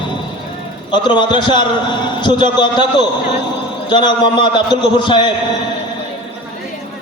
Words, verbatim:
অত্র মাদ্রাসার সুযোগ্য অধ্যক্ষ জনাব মোহাম্মদ আব্দুল গফুর সাহেব